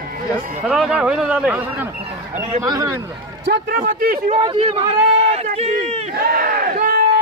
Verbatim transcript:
छत्रपती शिवाजी महाराज की जय।